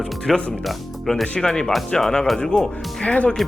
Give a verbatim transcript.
좀 드렸습니다. 그런데 시간이 맞지 않아 가지고 계속 이렇게